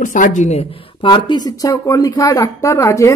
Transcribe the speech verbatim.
प्रसाद जी ने। भारतीय शिक्षा को कौन लिखा है? डॉक्टर राजेंद्र